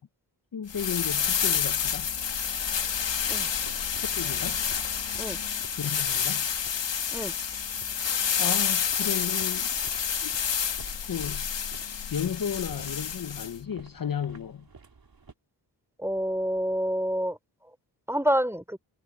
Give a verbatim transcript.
흰색이 이제 핏줄이 같다. 응. 핏줄이가? 응. 그런 건가? 응. 아, 그래, 그, 영소나 이런 건 아니지? 사냥, 뭐. 어, 한번 그,